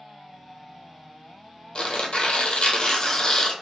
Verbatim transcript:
(no speech)